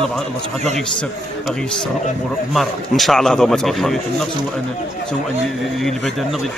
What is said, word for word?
طبعا الله سبحانه وتعالى غيسر غيسر الامور المره ان شاء الله. هذا ما تعود سواء سواء البدن